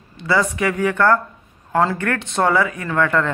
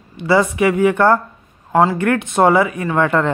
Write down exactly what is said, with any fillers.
दस के V A का ऑन ग्रिड सोलर इन्वर्टर है।